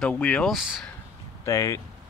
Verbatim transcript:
the wheels, they